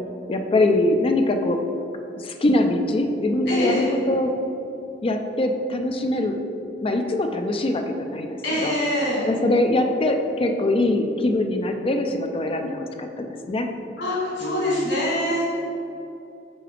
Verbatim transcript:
やっぱり何かこう、好きな道、自分がやることをやって楽しめる、まあ、いつも楽しいわけじゃないですえけど、で、そえええ。れやって結構いい気分になれる仕事を選んで欲しかったですね。あ、そうですね。